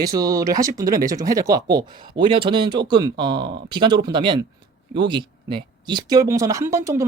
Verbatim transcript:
매수를 하실 분들은 매수를 좀 해야 될 것 같고, 오히려 저는 조금 어, 비관적으로 본다면 여기 네 이십 개월 봉선을 한 번 정도는